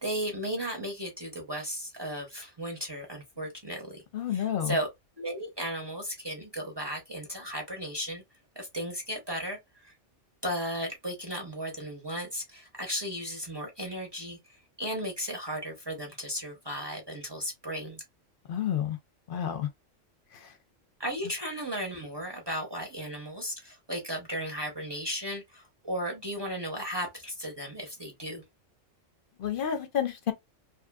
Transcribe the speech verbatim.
They may not make it through the west of winter, unfortunately. Oh, no. So many animals can go back into hibernation if things get better, but waking up more than once actually uses more energy and makes it harder for them to survive until spring. Oh, wow. Are you trying to learn more about why animals wake up during hibernation, or do you want to know what happens to them if they do? Well, yeah, I'd like to understand.